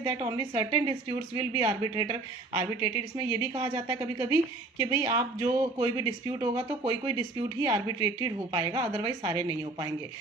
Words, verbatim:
That only certain disputes will be arbitrator आर्बिट्रेटेड। इसमें यह भी कहा जाता है कभी कभी कि भाई आप जो कोई भी डिस्प्यूट होगा तो कोई कोई डिस्प्यूट ही आर्बिट्रेटेड हो पाएगा, अदरवाइज सारे नहीं हो पाएंगे।